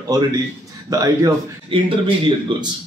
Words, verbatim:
already the idea of intermediate goods.